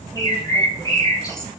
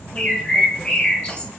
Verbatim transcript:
Please press the